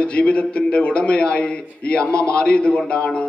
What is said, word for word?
ജീവിതത്തിന്റെ ഉടമയായി ഈ അമ്മ മാറിയത് കൊണ്ടാണ്